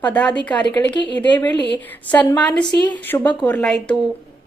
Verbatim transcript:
ಪದಾಧಿಕಾರಿಗಳಿಗೆ ಇದೇ ವೇಳೆ ಸನ್ಮಾನಿಸಿ ಶುಭ ಕೋರಲಾಯಿತು.